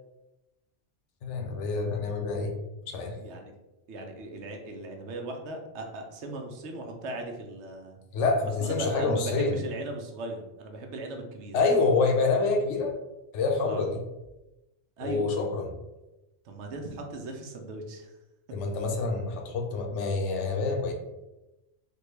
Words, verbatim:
العنبية هنعمل بيها ايه؟ مش عارف. يعني يعني الع- العنبايه الواحده أ- اقسمها نصين واحطها عادي في ال... لا، ما اصل انا تقسمش ب... حاجة انا ما بحبش نصين. العنب الصغير، انا بحب العنب الكبير. ايوه، هو هيبقى عنبية كبيرة اللي هي الحمرا اه. دي، ايوه. وشكرا. طب ما دي هتتحط ازاي في الساندوتش؟ ما انت مثلا هتحط م- ما هي عنبية كويس.